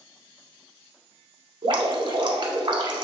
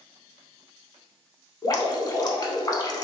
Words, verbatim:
(no speech)